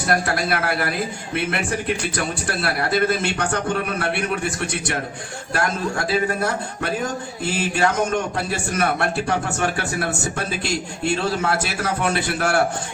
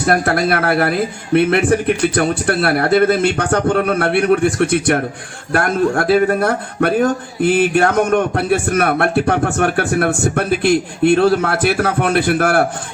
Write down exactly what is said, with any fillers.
కానీ తెలంగాణ కానీ మీ మెడిసిన్ కిట్లు ఇచ్చాం ఉచితంగానే. అదేవిధంగా మీ పసాపురంలో నవీన్ కూడా తీసుకొచ్చి ఇచ్చాడు. దాని అదేవిధంగా మరియు ఈ గ్రామంలో పనిచేస్తున్న మల్టీపర్పస్ వర్కర్స్ సిబ్బందికి ఈరోజు మా చేతన ఫౌండేషన్ ద్వారా